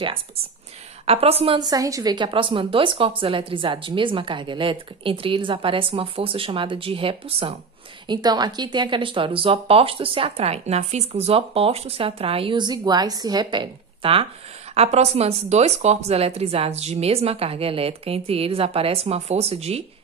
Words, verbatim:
Entre aspas. Aproximando-se, a gente vê que aproximando dois corpos eletrizados de mesma carga elétrica, entre eles aparece uma força chamada de repulsão. Então, aqui tem aquela história, os opostos se atraem. Na física, os opostos se atraem e os iguais se repelem, tá? Aproximando-se dois corpos eletrizados de mesma carga elétrica, entre eles aparece uma força de